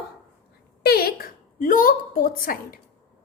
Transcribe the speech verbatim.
take log both side.